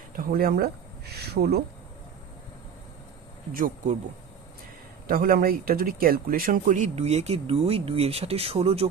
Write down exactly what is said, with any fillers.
তাহলে আমরা ষোলো যোগ করব। তাহলে আমরা এটা যদি ক্যালকুলেশন করি, দুই একে দুই, দুইয়ের সাথে ষোলো যোগ